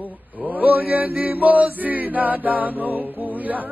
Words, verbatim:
onye ndị mozi na-ada n'okwu ya.